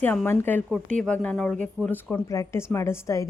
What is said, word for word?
ಅಮ್ಮನ ಕೈಲಿ ಕೊಟ್ಟು ಇವಾಗ ನಾನು ಅವಳಿಗೆ ಕೂರಿಸ್ಕೊಂಡು ಪ್ರಾಕ್ಟೀಸ್ ಮಾಡಿಸ್ತಾ ಇದ್ದೀನಿ.